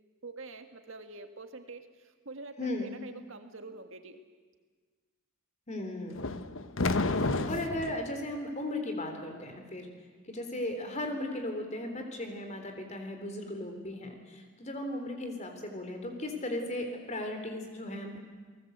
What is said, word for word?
हो गए हैं मतलब ये परसेंटेज मुझे लगता है कहीं न कहीं हुँ। वो कम ज़रूर होंगे। जी। हुँ। और अगर जैसे हम उम्र की बात करते हैं फिर कि जैसे हर उम्र के लोग होते हैं, बच्चे हैं, माता-पिता हैं, बुज़ुर्ग लोग भी हैं। तो जब हम उम्र के हिसाब से बोलें तो किस तरह से प्रायोरिटीज़ जो हैं हम